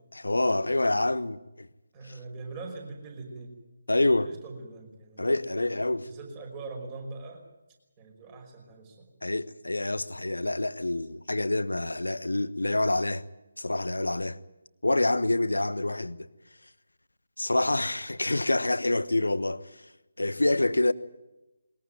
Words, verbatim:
حوار، ايوه يا عم. انا بيعملوها في البيت بالاثنين، ايوه. بالقشطه وبالمانجا يعني. رايق رايق قوي. بالذات في اجواء رمضان بقى، يعني بتبقى احسن حاجه الصراحه. حقيقة حقيقة يا اسطى، حقيقة. لا لا، الحاجة دي ما لا, لا يعلى عليها بصراحة، لا يعلى عليها. حوار يا عم جامد يا عم الواحد صراحة. كان كان حاجات حلوة كتير والله. آه، في أكلة كده